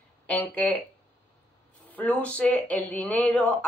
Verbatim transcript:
en que fluye el dinero